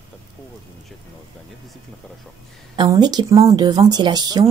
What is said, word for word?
Un équipement de ventilation